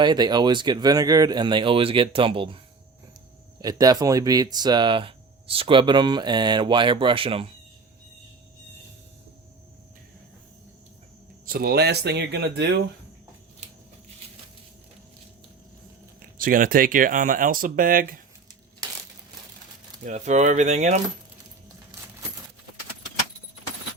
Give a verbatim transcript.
They always get vinegared, and they always get tumbled. It definitely beats uh, scrubbing them and wire brushing them. So the last thing you're going to do, so you're going to take your Anna Elsa bag, you're going to throw everything in them.